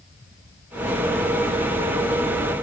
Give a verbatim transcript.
(no speech)